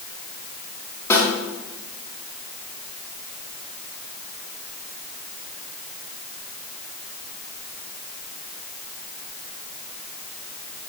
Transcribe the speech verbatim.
(no speech)